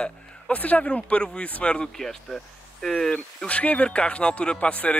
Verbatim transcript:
Vocês já viram um parvoíce maior do que esta? Uh, eu cheguei a ver carros na altura para a série